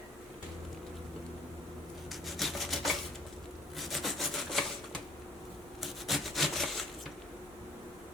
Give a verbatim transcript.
(no speech)